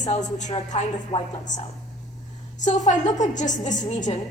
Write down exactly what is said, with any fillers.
cells which are a kind of white blood cell. So if I look at just this region,